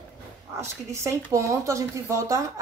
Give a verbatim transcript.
Acho que de cem pontos a gente volta